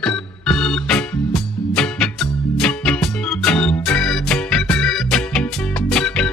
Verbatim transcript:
(no speech)